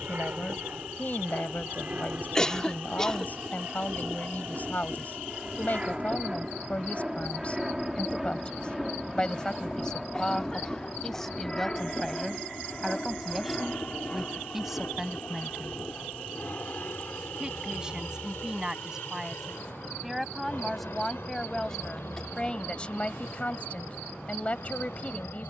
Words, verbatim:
Diver- He diverted by building arms and founding religious houses to make atonement for his crimes and to purchase, by the sacrifice of part of his ill-gotten treasures, a reconciliation with his offended nature. Quick patience in Peanut disquieted. Hereupon Marzawan farewelled her, praying that she might be constant, and left her repeating these